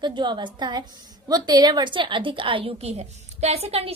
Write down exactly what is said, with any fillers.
जो अवस्था है वो तेरह वर्ष से अधिक आयु की है। तो ऐसे कंडीशन